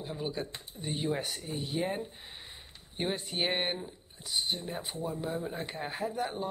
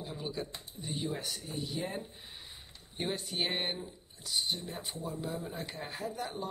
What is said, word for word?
Have a look at the U S yen. U S yen, let's zoom out for one moment. Okay, I had that line.